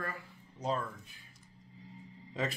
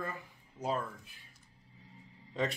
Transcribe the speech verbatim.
large.